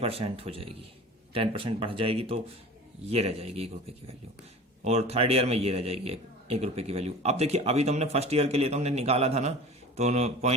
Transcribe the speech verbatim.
Percent हो जाएगी, ten percent बढ़ जाएगी तो ये रह जाएगी एक रुपये की वैल्यू, और थर्ड ईयर में ये रह जाएगी एक, एक रुपये की वैल्यू। अब देखिए अभी तो हमने फर्स्ट ईयर के लिए तो हमने निकाला था ना, तो पॉइंट